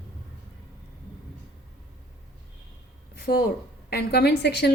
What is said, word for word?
four. And comment section